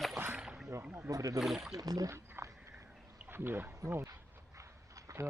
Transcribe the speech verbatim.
Jo, dobře, dobře. Dobře. Je, no.